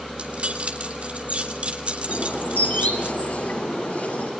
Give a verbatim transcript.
(no speech)